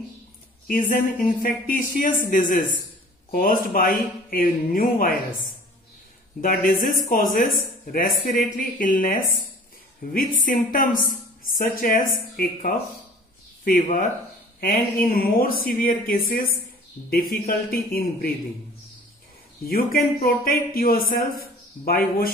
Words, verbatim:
is an infectious disease caused by a new virus. The disease causes respiratory illness with symptoms such as a cough, fever, and in more severe cases, difficulty in breathing. You can protect yourself by washing